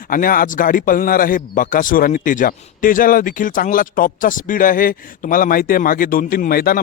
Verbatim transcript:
आणि आज गाडी पळणार आहे बकासूर आणि तेजा. तेजाला देखील चांगला टॉपचा स्पीड आहे. तुम्हाला माहिती आहे मागे दोन तीन मैदान